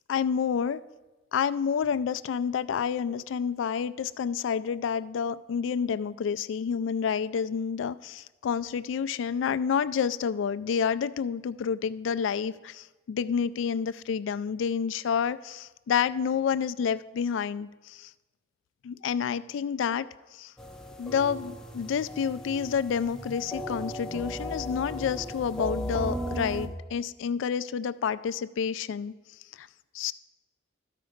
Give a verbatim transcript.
I more I more understand that I understand why it is considered that the Indian democracy, human right in the constitution are not just a word. They are the tool to protect the life, dignity and the freedom. They ensure that no one is left behind. And I think that the this beauty is the democracy constitution is not just to about the right, it's encouraged to the participation.